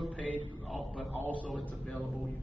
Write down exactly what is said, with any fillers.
paid, but also it's available.